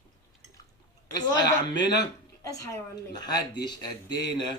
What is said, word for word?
اسأل عمنا. اصحى يا عمنا. محدش قدنا.